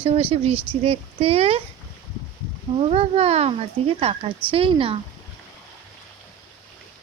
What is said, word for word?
বসে বসে বৃষ্টি দেখতে। ও বাবা, আমার দিকে তাকাচ্ছেই না।